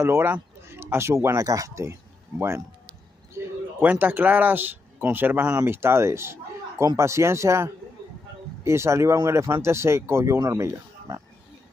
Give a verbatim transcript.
valora a su Guanacaste. Bueno, cuentas claras conservan amistades. Con paciencia y saliva un elefante se cogió una hormiga.